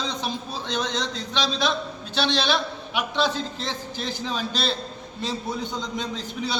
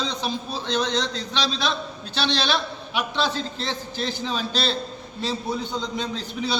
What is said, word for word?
సంపూ ఏదైతే ఇజ్రాయెల్ మీద విచారణ చేయాలా, అట్రాసిటీ కేసు చేసినామంటే మేము పోలీసు వాళ్ళకి మేము ఎస్పీని